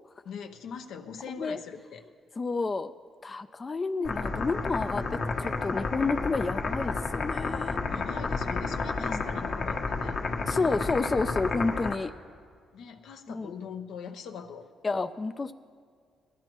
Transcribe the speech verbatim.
ね、聞きましたよ。ごせんえんぐらい米、するって。そう、高いんでね、どんどん上がってって、ちょっと日本の米やばいっすよね。やばいですよね。それはパスタなのかってね。そうそうそうそう、本当に。ね、パスタとうどんと焼きそばと。いや、本当